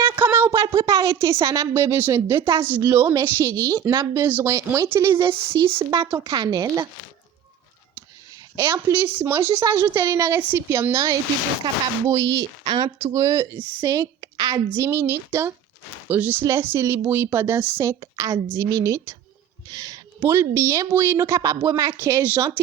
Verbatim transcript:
Comment on peut préparer thé ça? N'a besoin de deux tasses de l'eau, mes chéris. N'a besoin, moi utiliser six bâtons cannelle. Et en plus, moi juste ajouter les dans le récipient non et puis pour capable bouillir entre cinq à dix minutes. Faut juste laisser les bouillir pendant cinq à dix minutes. Pour bien bouillir, nous capable remarquer gentil